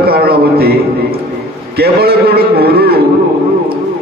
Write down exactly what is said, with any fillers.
कारण होती केवळ गुरु